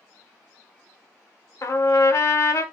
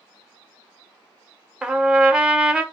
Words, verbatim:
(no speech)